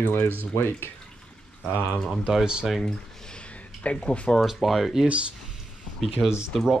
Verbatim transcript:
Les week. Um, I'm dosing Aquaforest Bio S because the rock